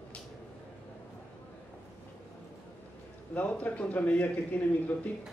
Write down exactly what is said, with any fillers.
La otra contramedida que tiene MikroTik